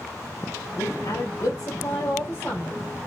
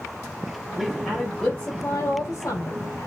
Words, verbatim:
We've had a good supply all the summer.